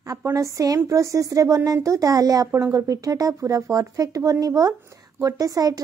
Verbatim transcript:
आपण same process रे बनांतु ताहले आपणकर पिठाटा पूरा परफेक्ट बनिबो। गोटे साइड